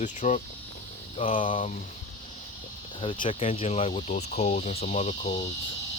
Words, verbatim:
This truck um, had a check engine light with those codes and some other codes.